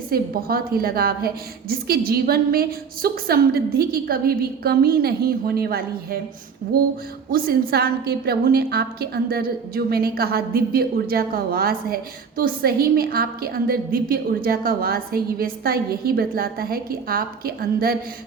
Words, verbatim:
से बहुत ही लगाव है, जिसके जीवन में सुख समृद्धि की कभी भी कमी नहीं होने वाली है। वो उस इंसान के प्रभु ने आपके अंदर, जो मैंने कहा दिव्य ऊर्जा का वास है, तो सही में आपके अंदर दिव्य ऊर्जा का वास है। ये व्यवस्था यही बतलाता है कि आपके अंदर